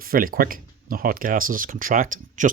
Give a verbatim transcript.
fairly quick. The hot gases contract just